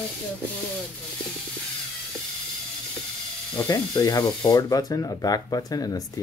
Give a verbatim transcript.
Okay, so you have a forward button, a back button, and a steer.